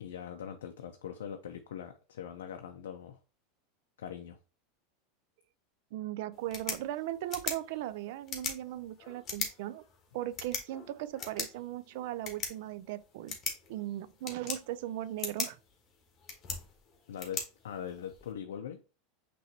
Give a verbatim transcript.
Y ya durante el transcurso de la película se van agarrando cariño. Mm, De acuerdo. Realmente no creo que la vea, no me llama mucho la atención, porque siento que se parece mucho a la última de Deadpool. Y no, no me gusta ese humor negro. La de, ah, de Deadpool y Wolverine.